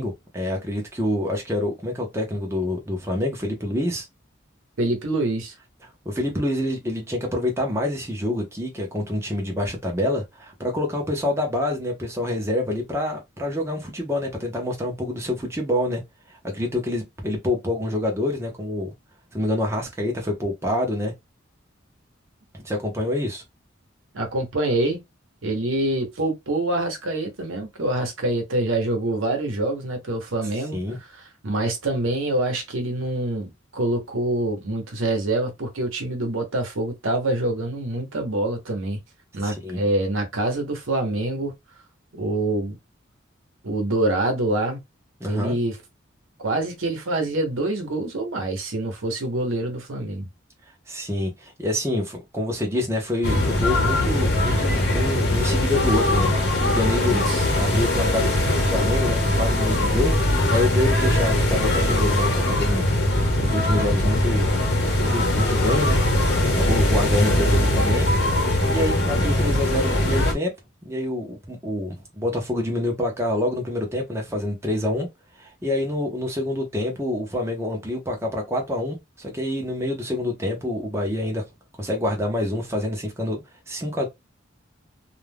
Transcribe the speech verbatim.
É, acredito que o, acho que era o, como é que é o técnico do, do Flamengo? Felipe Luiz? Felipe Luiz. O Felipe Luiz ele, ele tinha que aproveitar mais esse jogo aqui, que é contra um time de baixa tabela, para colocar o pessoal da base, né, o pessoal reserva ali para para jogar um futebol, né, para tentar mostrar um pouco do seu futebol, né. Acredito que ele, ele poupou alguns jogadores, né, como, se não me engano, o Arrascaeta foi poupado, né. Você acompanhou isso? Acompanhei. Ele poupou o Arrascaeta mesmo, que o Arrascaeta já jogou vários jogos, né, pelo Flamengo, Sim. mas também eu acho que ele não colocou muitos reservas porque o time do Botafogo tava jogando muita bola também. Na, Sim. eh, na casa do Flamengo, o, o Dourado lá, Aham. ele quase que ele fazia dois gols ou mais, se não fosse o goleiro do Flamengo. Sim, e assim, fo- como você disse, né, foi, foi gol muito, muito um em seguida do outro, né? O Danilo havia plantado o Flamengo, né, quase não jogou, aí o David já estava fazendo, já fazendo os últimos jogos muito, muito, muito bem, né? Acabou guardando o depois do Flamengo. E aí abriu três a zero no primeiro tempo, e aí o, o, o Botafogo diminuiu o placar logo no primeiro tempo, né, fazendo três a um. E aí no, no segundo tempo o Flamengo amplia o placar para quatro a um. Só que aí no meio do segundo tempo o Bahia ainda consegue guardar mais um, fazendo assim, ficando cinco a